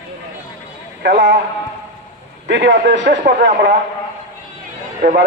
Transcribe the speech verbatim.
খেলা দ্বিতীয়ার্ধের শেষ পর্যায়ে আমরা এবার